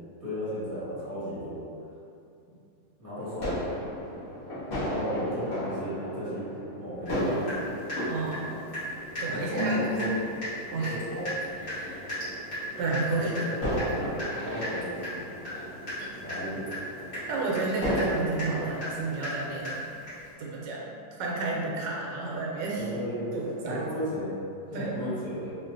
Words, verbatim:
堆到现在嘛，超级多，然后都收。然后我做完就是拿这去抹配料。哦。而且还有就是，哦，对，很多选择。但我觉得那个真的挺好的，就是你要在那边怎么讲，翻开你的卡，然后在那边。嗯，对，三桌子，对，桌子。